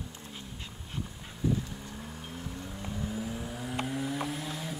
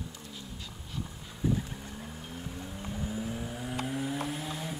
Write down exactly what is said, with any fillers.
(no speech)